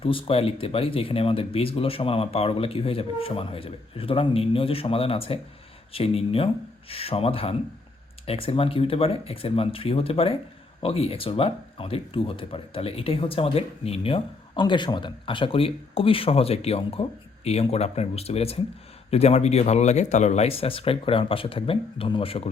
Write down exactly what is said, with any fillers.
Two square লিখতে পারি, যেখানে আমাদের বেসগুলো সমান, আমার পাওয়ারগুলো কী হয়ে যাবে, সমান হয়ে যাবে। সুতরাং নির্ণয় যে সমাধান আছে সেই নির্ণয় সমাধান এক্সের মান কী হতে পারে, এক্সের মান থ্রি হতে পারে, ও কি এক্স ওভার আমাদের টু হতে পারে। তাহলে এটাই হচ্ছে আমাদের নির্ণয় অঙ্কের সমাধান। আশা করি খুবই সহজ একটি অঙ্ক, এই অঙ্কটা আপনারা বুঝতে পেরেছেন। যদি আমার ভিডিও ভালো লাগে তাহলে লাইক সাবস্ক্রাইব করে আমার পাশে থাকবেন। ধন্যবাদ সকল।